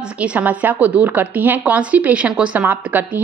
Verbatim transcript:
की समस्या को दूर करती हैं, कॉन्स्टिपेशन को समाप्त करती हैं,